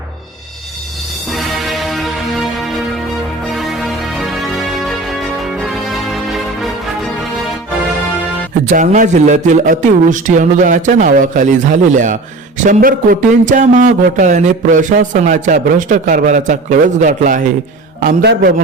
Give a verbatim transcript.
जालना जिल्ह्यातील अतिवृष्टी अनुदानाच्या नावाखाली झालेल्या शंभर कोटींच्या महाघोटाळ्याने प्रशासनाच्या भ्रष्ट कारभाराचा कळस गाठला आहे. आमदार